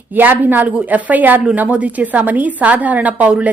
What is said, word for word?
యాభై నాలుగు ఎఫ్ఐఆర్లు నమోదు చేశామని సాధారణ పౌరుల